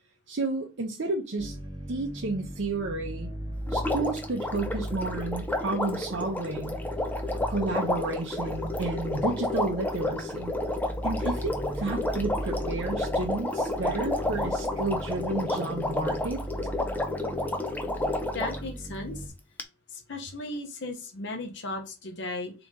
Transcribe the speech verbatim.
So instead of just teaching theory, students could focus more on problem solving, collaboration, and digital literacy. And I think that would prepare students better for a skill driven job market. That makes sense, especially since many jobs today